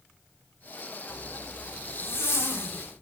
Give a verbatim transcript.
(no speech)